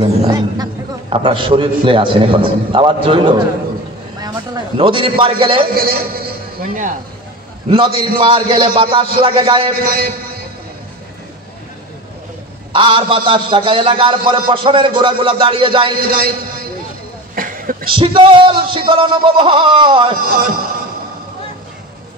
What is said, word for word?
আপনার শরীর ফ্লে আছেন এখন আবার জড়িল নদীর পার গেলে নদীর পার গেলে বাতাস লাগে গায়ে আর বাতাসটা গায়ে লাগার পরে পশমের গোড়াগুলা দাঁড়িয়ে যায় শীতল শীতল অনুভব হয়।